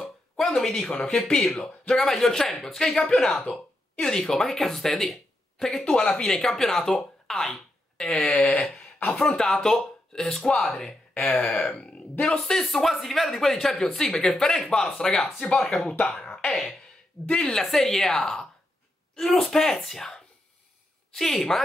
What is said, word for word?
Quando mi dicono che Pirlo gioca meglio in Champions che in campionato, io dico, ma che cazzo stai a dire? Perché tu alla fine in campionato hai eh, affrontato eh, squadre eh, dello stesso quasi livello di quelle di Champions League, perché il Ferencváros, ragazzi, porca puttana, è della Serie A lo Spezia. Sì, ma